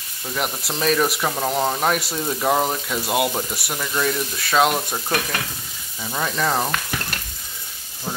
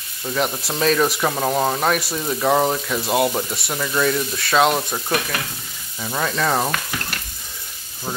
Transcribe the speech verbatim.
We got the tomatoes coming along nicely. The garlic has all but disintegrated. The shallots are cooking. And right now,